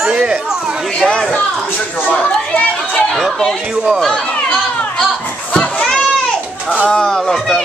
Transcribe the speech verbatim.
That's it. You got it. F O U R. Ah, lo está.